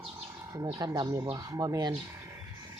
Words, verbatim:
เป็นขั้นดำเนี่ยบ่บ่แมน